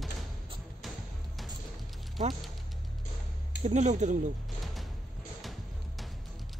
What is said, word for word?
हाँ, कितने लोग थे तुम लोग?